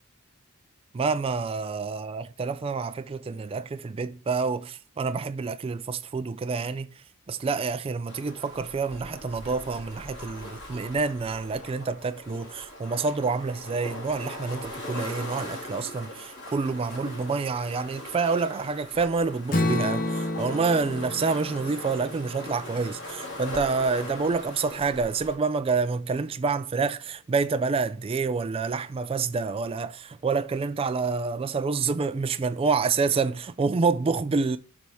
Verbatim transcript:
مهما اختلفنا مع فكرة ان الاكل في البيت بقى و... وانا بحب الاكل الفاست فود وكده يعني. بس لا يا اخي، لما تيجي تفكر فيها من ناحية النظافة ومن ناحية الاطمئنان على الاكل اللي انت بتاكله ومصادره عاملة ازاي، نوع اللحمة اللي انت بتاكلها ايه، نوع الاكل اصلا كله معمول بمية. يعني كفاية اقول لك على حاجة، كفاية المية اللي بتطبخ بيها. لو المية نفسها مش نظيفة الاكل مش هيطلع كويس. فانت انت بقول لك ابسط حاجة، سيبك بقى، ما جا- ما اتكلمتش بقى عن فراخ بايتة بقالها قد ايه، ولا لحمة فاسدة، ولا ولا اتكلمت على مثلا رز م- مش منقوع اساسا ومطبوخ